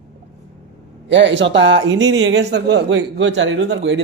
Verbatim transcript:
Ya, isota ini nih ya guys, ntar gue gue gue cari dulu, ntar gue edit.